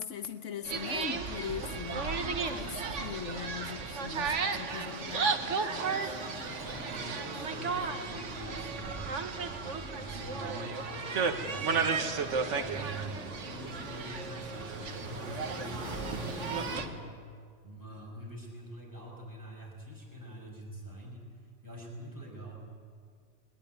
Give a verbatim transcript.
Vocês interessantes. Do the game? We're going to do the game. Go try it? Go kart! Oh my god. I'm going to go kart. Good. We're not interested though, thank you. Um investimento legal também na área artística e na área de design. Eu acho muito legal.